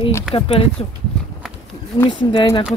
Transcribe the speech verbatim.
I kapelicu. Mislim da je nakon